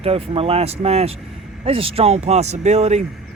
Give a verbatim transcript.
for my last mash. There's a strong possibility